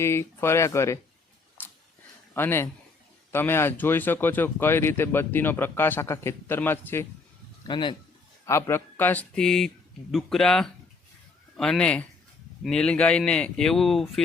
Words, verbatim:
ફર્યા કરે. અને તમે આ જોઈ શકો છો કઈ રીતે બત્તીનો પ્રકાશ આખા ખેતરમાં જ છે. અને આ પ્રકાશથી ડુકરા અને નીલગાયને એવું ફીલ